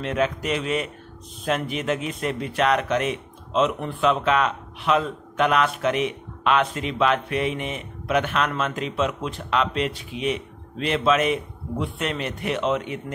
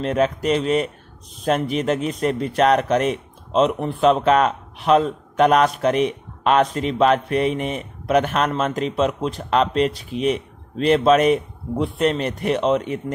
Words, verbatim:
में रखते हुए संजीदगी से विचार करे और उन सब का हल तलाश करे। आज श्री वाजपेयी ने प्रधानमंत्री पर कुछ आक्षेप किए। वे बड़े गुस्से में थे और इतने